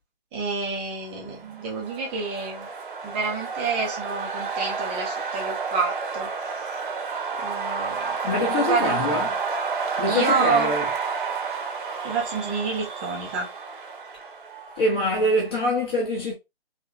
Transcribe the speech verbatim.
e devo dire che veramente sono contenta della scelta che ho fatto. Ma che cosa fai? Io, io faccio ingegneria elettronica. E ma l'elettronica dici